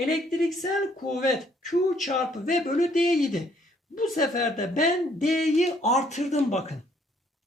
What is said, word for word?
Elektriksel kuvvet Q çarpı V bölü D'ydi. Bu sefer de ben D'yi artırdım bakın.